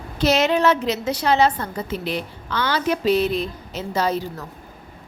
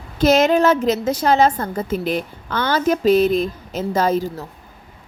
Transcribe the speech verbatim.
കേരള ഗ്രന്ഥശാലാ സംഘത്തിൻ്റെ ആദ്യ പേര് എന്തായിരുന്നു?